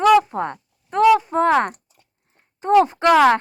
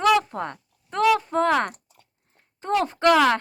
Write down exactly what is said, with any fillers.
Тофа! Тофа! Товка!